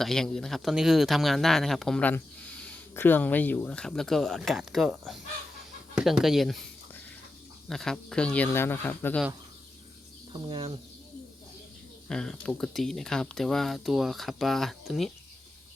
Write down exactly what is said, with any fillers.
สายอย่างอื่นนะครับตอนนี้คือทำงานได้นะครับผมรันเครื่องไว้อยู่นะครับแล้วก็อากาศก็เครื่องก็เย็นนะครับเครื่องเย็นแล้วนะครับแล้วก็ทำงานอ่าปกตินะครับแต่ว่าตัวคาปาตัวนี้